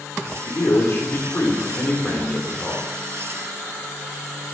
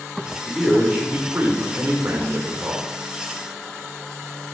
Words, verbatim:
The ear should be free from any fringe at the top.